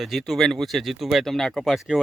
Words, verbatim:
જીતુભાઈને પૂછીએ, જીતુભાઈ તમને આ કપાસ કેવો